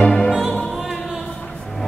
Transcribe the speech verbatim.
(no speech)